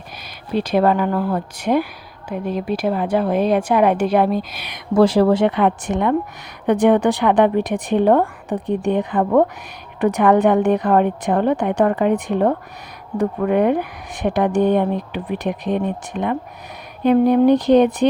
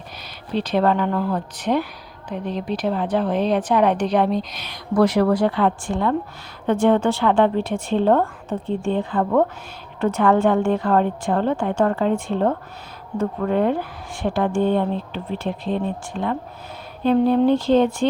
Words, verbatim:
পিঠে বানানো হচ্ছে। তো এদিকে পিঠে ভাজা হয়ে গেছে আর এদিকে আমি বসে বসে খাচ্ছিলাম। তো যেহেতু সাদা পিঠে ছিল তো কি দিয়ে খাবো, একটু ঝাল ঝাল দিয়ে খাওয়ার ইচ্ছা হলো, তাই তরকারি ছিল দুপুরের, সেটা দিয়েই আমি একটু পিঠে খেয়ে নিচ্ছিলাম। এমনি এমনি খেয়েছি।